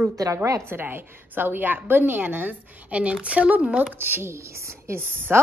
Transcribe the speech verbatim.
fruit that I grabbed today. So we got bananas and then Tillamook cheese. It's so